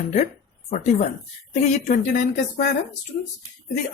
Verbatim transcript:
Hundred forty one. देखिए ये twenty nine का स्क्वायर है स्टूडेंट्स, यदि